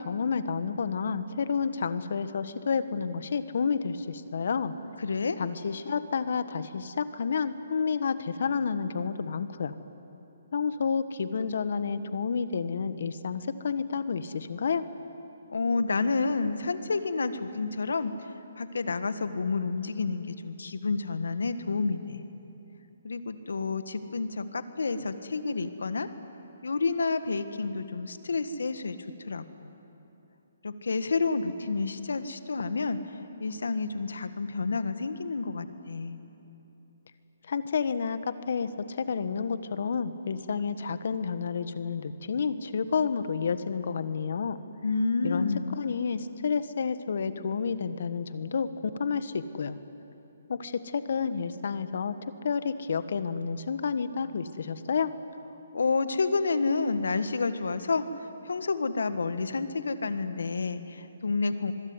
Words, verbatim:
경험을 나누거나 새로운 장소에서 시도해 보는 것이 도움이 될 수 있어요. 그래? 잠시 쉬었다가 다시 시작하면 흥미가 되살아나는 경우도 많고요. 평소 기분 전환에 도움이 되는 일상 습관이 따로 있으신가요? 어, 나는 산책이나 조깅처럼 밖에 나가서 몸을 움직이는 게 좀 기분 전환에 도움이 돼. 그리고 또 집 근처 카페에서 책을 읽거나 요리나 베이킹도 좀 스트레스 해소에 좋더라고. 이렇게 새로운 루틴을 시작, 시도하면 일상에 좀 작은 변화가 생기는 것 같아. 산책이나 카페에서 책을 읽는 것처럼 일상에 작은 변화를 주는 루틴이 즐거움으로 이어지는 것 같네요. 이런 음. 습관이 스트레스 해소에 도움이 된다는 점도 공감할 수 있고요. 혹시 최근 일상에서 특별히 기억에 남는 순간이 따로 있으셨어요? 어, 최근에는 날씨가 좋아서 평소보다 멀리 산책을 갔는데 동네